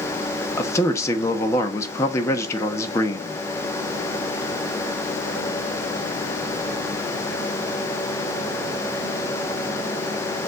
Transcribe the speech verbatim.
A third signal of alarm was promptly registered on his brain.